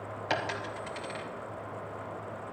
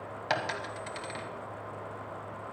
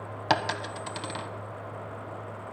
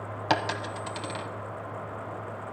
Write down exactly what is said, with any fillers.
(no speech)